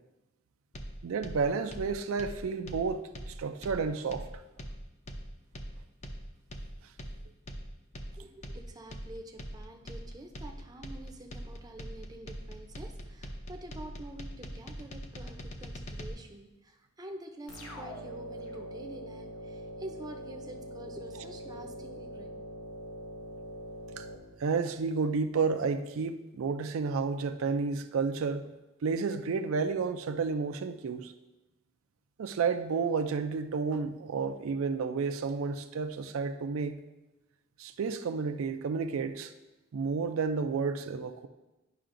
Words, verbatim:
That balance makes life feel both structured and soft. Exactly, Japan teaches that harmony isn't about eliminating differences, but about moving together with, co- with consideration. And that lesson quietly woven into daily life is what gives its culture such lasting grip. As we go deeper, I keep noticing how Japanese culture places great value on subtle emotion cues. A slight bow, a gentle tone, or even the way someone steps aside to make space communicate, communicates more than the words ever could.